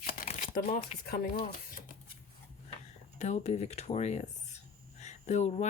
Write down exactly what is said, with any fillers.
The mask is coming off. They'll be victorious. They'll rise.